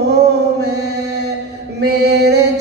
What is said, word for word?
में मेरे